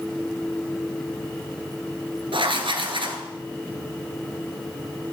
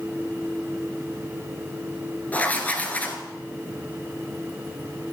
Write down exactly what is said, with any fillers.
(no speech)